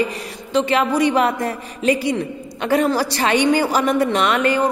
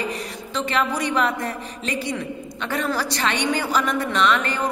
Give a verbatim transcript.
तो क्या बुरी बात है, लेकिन अगर हम अच्छाई में आनंद ना लें और